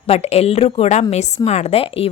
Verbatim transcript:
But ಎಲ್ಲರೂ ಕೂಡ miss ಮಾಡಿದೆ.